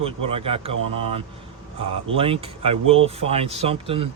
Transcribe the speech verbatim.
with what I got going on. Uh, link, I will find something